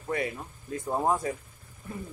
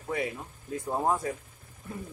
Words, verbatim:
Bueno, listo, vamos a hacer